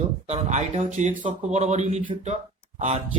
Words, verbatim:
কারণ আইটা হচ্ছে এক্স অক্ষ বরাবর ইউনিট ভেক্টর আর